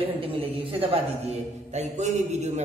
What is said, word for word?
घंटे मिलेगी उसे दबा दीजिए ताकि कोई भी वीडियो में